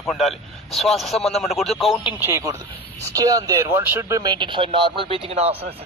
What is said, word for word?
ఉండాలి. శ్వాస సంబంధం ఉండకూడదు, కౌంటింగ్ చేయకూడదు. Stay on their. One should be maintain for normal breathing in Haasan.